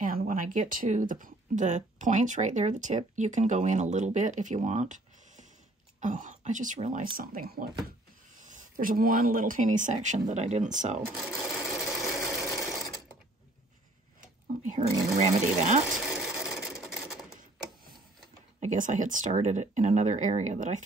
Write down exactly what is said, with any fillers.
And when I get to the, the points right there, the tip, you can go in a little bit if you want. Oh, I just realized something. Look, there's one little teeny section that I didn't sew. Let me hurry and remedy that. I guess I had started it in another area that I